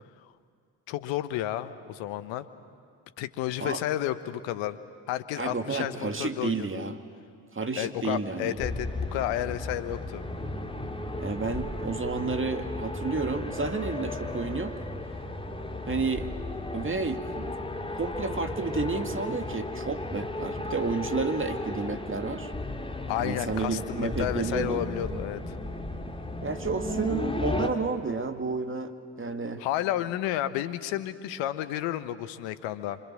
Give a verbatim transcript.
Çok zordu ya o zamanlar. Teknoloji Aa, vesaire de yoktu bu kadar. Herkes kanka o altmış kadar Hz monitörde karışık değildi ya. oynuyordu. Evet, o Karışık kadar, değildi evet, hani. evet, evet, bu kadar ayar vesaire yoktu. Yani ben o zamanları hatırlıyorum. Zaten elimde çok oyun yok. Hani ve komple farklı bir deneyim sağlıyor ki. Çok map var. Bir de oyuncuların da eklediği mapler var. Yani Aynen, sana bir custom map map'ler vesaire ekleniyordu. olabiliyordu, evet. Gerçi o sürüm onlara ne oldu ya bu oyuna yani. Hala oynanıyor ya. Benim bilgisayarım yüklü, şu anda görüyorum logosunu ekranda.